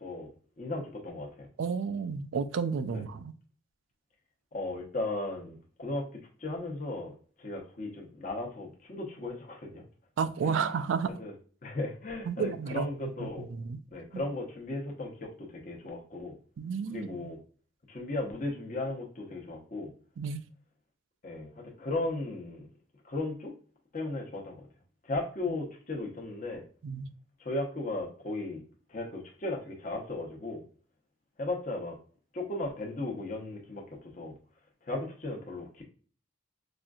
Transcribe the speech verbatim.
어, 인상 깊었던 것 같아. 어, 어떤 네. 부분가? 어, 일단 고등학교 축제 하면서 제가 거기 좀 나가서 춤도 추고 했었거든요. 아, 와. 그래서 사실 그런 것도 음. 네, 그런 거 준비했었던 기억도 되게 좋았고 음. 그리고 준비한 무대 준비하는 것도 되게 좋았고 네. 네, 하여튼 그런 그런 쪽 때문에 좋았던 것 같아요. 대학교 축제도 있었는데 음. 저희 학교가 거의 대학교 축제가 되게 작았어가지고 해봤자 막 조그만 밴드 오고 이런 느낌밖에 없어서 대학교 축제는 별로